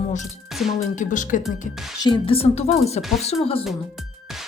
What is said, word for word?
можуть ці маленькі бешкетники. Ще й десантувалися по всьому газону.